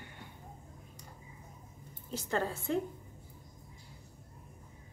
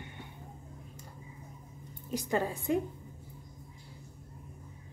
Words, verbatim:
इस तरह से